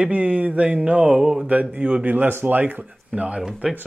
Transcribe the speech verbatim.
Maybe they know that you would be less likely. No, I don't think so.